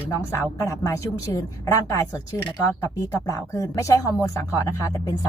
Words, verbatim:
น้องสาวกลับมาชุ่มชื้นร่างกายสดชื่นแล้วก็กระปรี้กระเปร่าขึ้นไม่ใช่ฮอร์โมนสังเคราะห์นะคะแต่เป็น